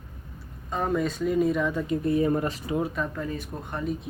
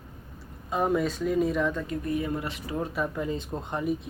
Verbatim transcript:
अब मैं इसलिए नहीं रहा था क्योंकि ये हमारा स्टोर था, पहले इसको खाली